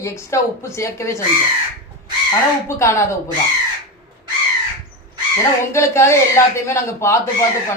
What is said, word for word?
Extra உப்பு சேர்க்கவே செஞ்சேன். ஆனால் உப்பு காணாத உப்பு தான். ஏன்னா உங்களுக்காக எல்லாத்தையுமே நாங்கள் பார்த்து பார்த்து